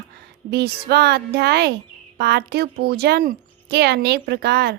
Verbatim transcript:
बीसवां अध्याय पार्थिव पूजन के अनेक प्रकार।